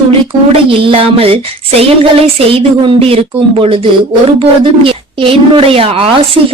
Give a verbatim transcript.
துளி கூட இல்லாமல் செயல்களை செய்து கொண்டு இருக்கும் பொழுது ஒருபோதும் என்னுடைய ஆசி